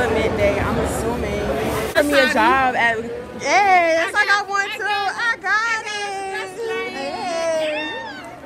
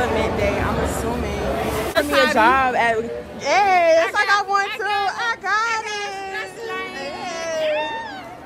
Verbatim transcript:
Midday, I'm assuming. Give me a job at. Hey, that's like I want to. I got it.